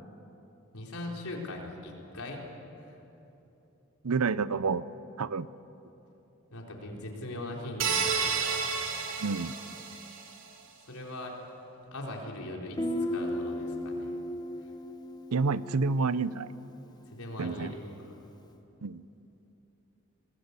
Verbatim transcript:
に、さんしゅうかんにいっかいぐらいだと思う、多分。なんか絶妙な頻度。うん。それは朝昼夜いつ使うものですかね。いや、まあいつでもありえんじゃない？いつでもありえる。